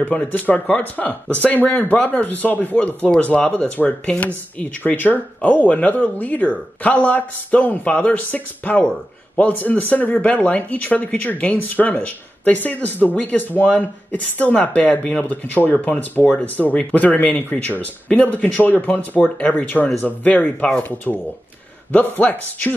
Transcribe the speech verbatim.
Your opponent discard cards? Huh. The same rare in Brobnar as we saw before. The Floor is Lava. That's where it pings each creature. Oh, another leader. Kalak Stonefather, six power. While it's in the center of your battle line, each friendly creature gains skirmish. They say this is the weakest one. It's still not bad being able to control your opponent's board and still reap with the remaining creatures. Being able to control your opponent's board every turn is a very powerful tool. The Flex. Choose